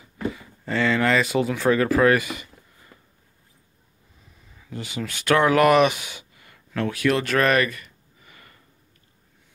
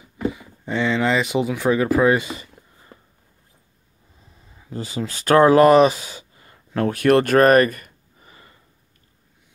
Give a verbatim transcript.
and I sold them for a good price. There's some star loss, no heel drag.